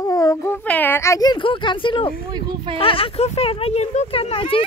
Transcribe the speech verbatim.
โอ้คู่แฝดอ่ะยืนคู่กันสิลูกคู่แฝดอ่ะคู่แฝดมายืนคู่กันหน่อยสิ